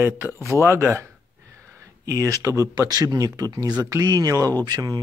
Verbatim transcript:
Это влага, и чтобы подшипник тут не заклинило, в общем,